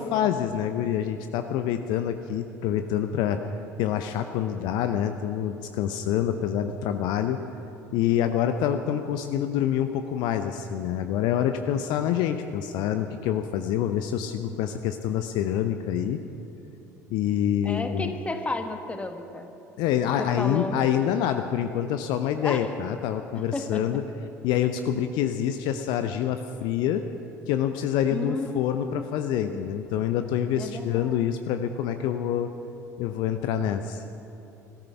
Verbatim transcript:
fases, né, guri? A gente tá aproveitando aqui, aproveitando para relaxar quando dá, né? Estamos descansando, apesar do trabalho. E agora estamos conseguindo dormir um pouco mais, assim, né? Agora é hora de pensar na gente, pensar no que, que eu vou fazer, vou ver se eu sigo com essa questão da cerâmica aí. E... É, o que, que você faz na cerâmica? É, ainda, ainda nada, por enquanto é só uma ideia, tá? Tava conversando e aí eu descobri que existe essa argila fria que eu não precisaria de um forno para fazer, entendeu? Então eu ainda estou investigando isso para ver como é que eu vou, eu vou entrar nessa.